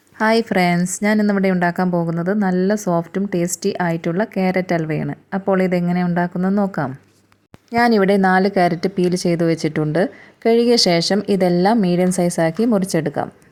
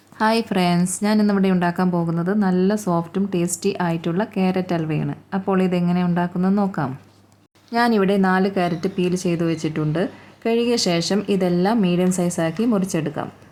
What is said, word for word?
Hi friends, ഞാൻ ഇന്നിവിടെ ഉണ്ടാക്കാൻ പോകുന്നത് നല്ല സോഫ്റ്റും ടേസ്റ്റി ആയിട്ടുള്ള ക്യാരറ്റ് ഹൽവയാണ്. അപ്പോൾ ഇതെങ്ങനെ ഉണ്ടാക്കുന്നത് നോക്കാം. ഞാനിവിടെ നാല് ക്യാരറ്റ് പീൽ ചെയ്ത് വെച്ചിട്ടുണ്ട്. കഴുകിയ ശേഷം ഇതെല്ലാം മീഡിയം സൈസാക്കി മുറിച്ചെടുക്കാം.